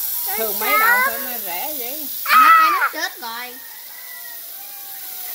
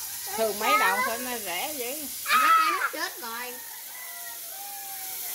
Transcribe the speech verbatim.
Thường mấy đồng thôi nó rẻ vậy. Nó chết rồi.